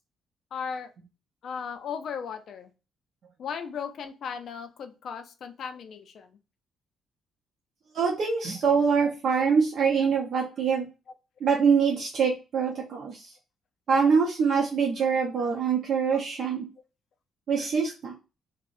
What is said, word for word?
are uh, over water. One broken panel could cause contamination. Floating solar farms are innovative but need strict protocols. Panels must be durable and corrosion resistant.